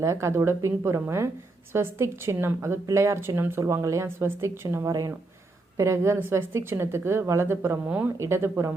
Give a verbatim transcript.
அதோட பின்புறம ஸ்வஸ்திக் சின்னம், அது பிள்ளையார் சின்னம் சொல்லுவாங்க இல்லையா, ஸ்வஸ்திக் சின்னம் வரையணும். பிறகு அந்த ஸ்வஸ்திக் சின்னத்துக்கு வலது புறமும் இடது புறமும்